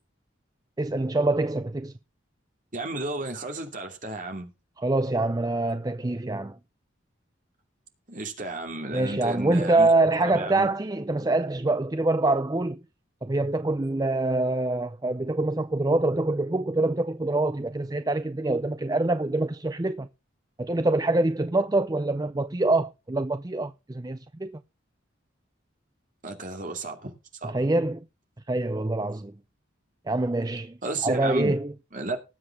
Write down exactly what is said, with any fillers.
اسال ان شاء الله تكسب، هتكسب. يا عم جاوب يعني، خلاص انت عرفتها يا عم. خلاص يا عم، انا تكييف يا عم. قشطة يا عم، ده ماشي يا انت عم، انت وانت يا عم الحاجه خلصانة يا عم. بتاعتي انت ما سالتش بقى، قلت لي باربع رجول. طب هي بتاكل آه، بتاكل مثلا خضروات ولا بتاكل لحوم؟ كنت ولا بتاكل خضروات، يبقى كده سهلت عليك الدنيا، قدامك الارنب وقدامك السلحفاه. هتقول لي طب الحاجه دي بتتنطط ولا بطيئه؟ ولا البطيئه اذا هي السلحفاه. لا كانت هتبقى صعبة صعبة. تخيل. تخيل والله العظيم. يا عم ماشي، خلاص تعالى يا بقى عم. ايه. لا